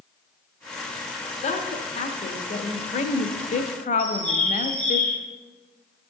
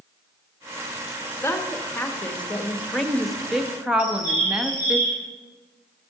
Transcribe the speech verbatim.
Thus it happens that we bring this big problem in metaphysics